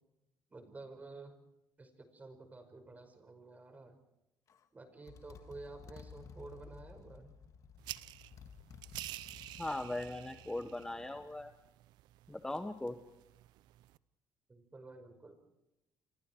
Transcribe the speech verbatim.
मतलब डिस्क्रिप्शन तो काफी बड़ा समझ में आ रहा है। बाकी तो कोई आपने इसमें कोड बनाया हुआ है? हाँ भाई मैंने कोड बनाया हुआ है, बताओ मैं कोड। बिल्कुल भाई बिल्कुल।